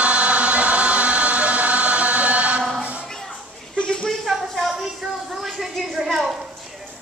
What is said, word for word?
Could you please help us out? These girls really could use your help.